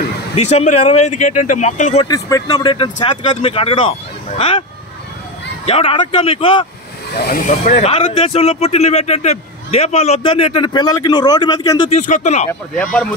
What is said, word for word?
December ఇరవై ఐదుకి ఏంటంటే మొక్కలు కొట్టేసి పెట్టినప్పుడు ఏంటంటే చేత కాదు మీకు అడగడం. ఎవడు అడక్క మీకు? భారతదేశంలో పుట్టి నువ్వేంటంటే దీపాలు వద్దని ఏంటంటే పిల్లలకి నువ్వు రోడ్డు మీదకి ఎందుకు తీసుకొస్తున్నావు?